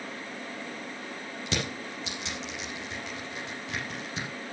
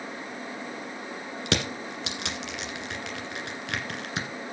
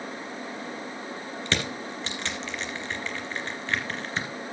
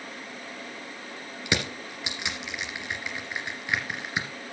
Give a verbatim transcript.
(no speech)